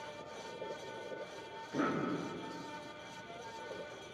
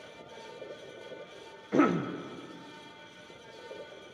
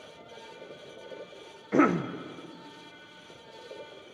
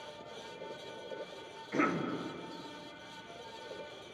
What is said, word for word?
(no speech)